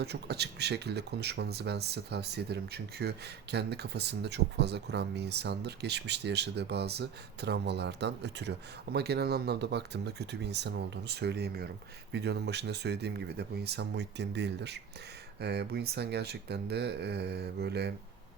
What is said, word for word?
çok açık bir şekilde konuşmanızı ben size tavsiye ederim. Çünkü kendi kafasında çok fazla kuran bir insandır. Geçmişte yaşadığı bazı travmalardan ötürü. Ama genel anlamda baktığımda kötü bir insan olduğunu söyleyemiyorum. Videonun başında söylediğim gibi de bu insan Muhittin değildir. Ee, bu insan gerçekten de e, böyle